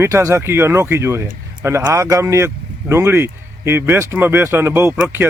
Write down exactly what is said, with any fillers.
મીઠા સાખી અનોખી જ હોય અને આ ગામની એક ડુંગળી એ બેસ્ટમાં બેસ્ટ અને બહુ પ્રખ્યાત